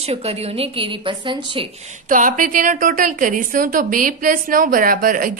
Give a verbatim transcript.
છોકરીઓને કેરી પસંદ છે. તો આપણે તેનો ટોટલ કરીશું તો બે પ્લસ નવ બરાબર અગિયાર.